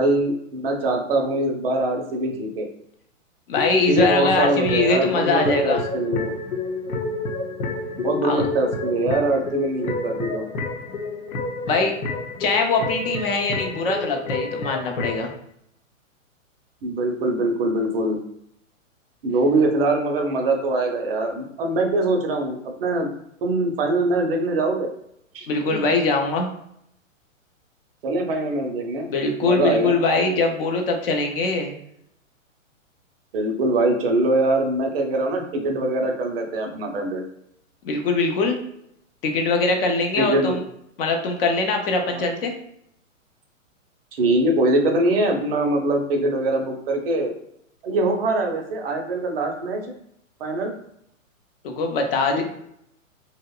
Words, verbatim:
भाई मैं चाहता हूँ इस बार आरसीबी जीते। भाई इस बार अगर आरसीबी जीते तो मजा आ जाएगा। बहुत दुख लगता है उसके लिए यार, आरसीबी नहीं जीत पाती तो। भाई चाहे वो अपनी टीम है या नहीं, बुरा तो लगता है, ये तो मानना पड़ेगा। बिल्कुल बिल्कुल बिल्कुल, जो भी है फिलहाल, मगर मजा तो आएगा यार। अब मैं क्या सोच रहा हूँ, अपने तुम फाइनल मैच देखने जाओगे? बिल्कुल भाई जाऊंगा। चलें फाइनल मैच देखने? बिल्कुल बिल्कुल भाई, जब बोलो तब चलेंगे। बिल्कुल भाई चल लो यार। मैं क्या कह रहा हूँ ना, टिकट वगैरह कर लेते हैं अपना पहले। बिल्कुल बिल्कुल, टिकट वगैरह कर लेंगे। और तुम मतलब तुम कर लेना, फिर अपन चलते। ठीक है, कोई दिक्कत नहीं है। अपना मतलब टिकट वगैरह बुक करके। ये हो कहाँ रहा है वैसे आईपीएल का लास्ट मैच फाइनल? तुमको बता दे,